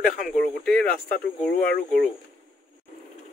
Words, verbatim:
দেখাম গৰু গোটেই ৰাস্তাটো গৰু আৰু গৰু